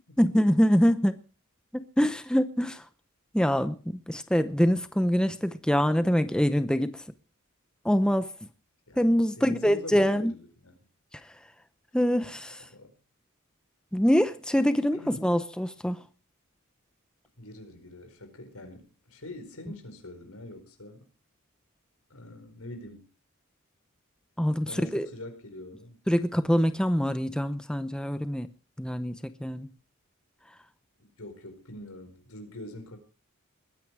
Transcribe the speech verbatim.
Ya işte deniz, kum, güneş dedik ya. Ne demek Eylül'de git? Olmaz. Temmuz'da Temmuz'da da gideceğim. olabilir. Yani. Öf. Niye? Şeyde girilmez mi Ağustos'ta? Girir girir şaka yani şey senin için söyledim ya yoksa e, ne bileyim Aldım bana çok sürekli sıcak geliyor. sürekli kapalı mekan mı arayacağım sence? Öyle mi ilerleyecek yani? Yok yok bilmiyorum. Dur gözüm kap.